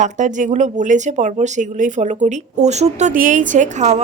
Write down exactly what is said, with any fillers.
Doctor যেগুলো বলেছে পরপর সেগুলোই ফলো করি। ওষুধ তো দিয়েইছে, খাওয়া